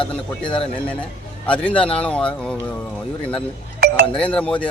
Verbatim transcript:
ಅದನ್ನು ಕೊಟ್ಟಿದ್ದಾರೆ ನಿನ್ನೆನೆ. ಅದರಿಂದ ನಾನು ಇವರಿಗೆ ನರೇಂದ್ರ ಮೋದಿ